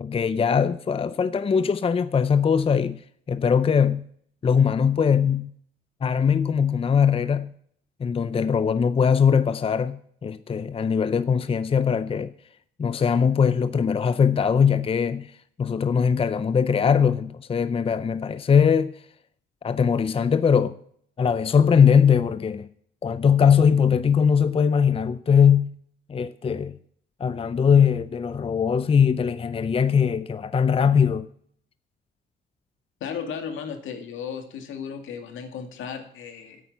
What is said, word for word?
porque ya fa- faltan muchos años para esa cosa y espero que los humanos pues armen como que una barrera en donde el robot no pueda sobrepasar este, al nivel de conciencia para que no seamos pues los primeros afectados, ya que nosotros nos encargamos de crearlos. Entonces me, pa- me parece atemorizante, pero a la vez sorprendente, porque cuántos casos hipotéticos no se puede imaginar usted este, hablando de, de los robots y de la ingeniería que, que va tan rápido. Claro, claro, hermano, este, yo estoy seguro que van a encontrar... eh,